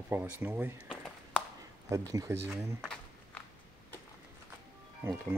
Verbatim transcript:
Попалась новой. Один хозяин. Вот она.